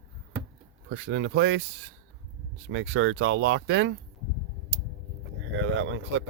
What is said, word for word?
Push it into place. Just make sure it's all locked in. There, that one clip